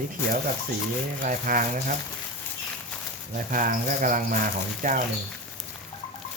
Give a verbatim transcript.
สีเขียวกับสีลายพรางนะครับลายพรางก็กำลังมาของอีกเจ้าหนึ่ง